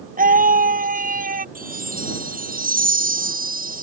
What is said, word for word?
(no speech)